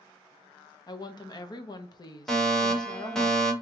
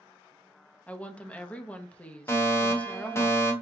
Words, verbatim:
I want them every one, please. From Sarah Hall.